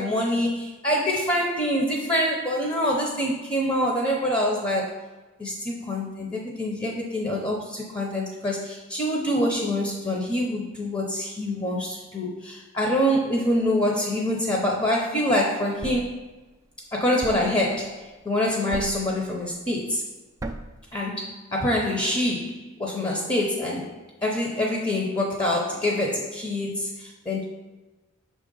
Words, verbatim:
money, like different things, different. But now this thing came out, and everybody was like, it's still content. Everything, everything was up to content because she will do what she wants to do, and he will do what he wants to do. I don't even know what to even say about, but I feel like for him, according to what I heard, he wanted to marry somebody from the States. And apparently she was from the States and every everything worked out, gave birth to kids, then